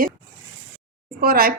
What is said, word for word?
for